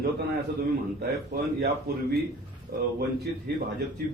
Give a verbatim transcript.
समजवता नाही असं तुम्ही म्हणताय, पण यापूर्वी वंचित ही भाजपची